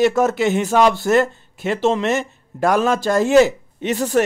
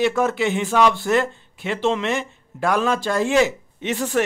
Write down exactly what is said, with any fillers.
एकड़ के हिसाब से खेतों में डालना चाहिए। इससे